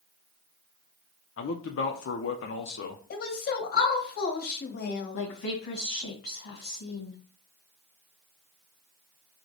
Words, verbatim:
I looked about for a weapon also. It was so awful, she wailed, like vaporous shapes half seen.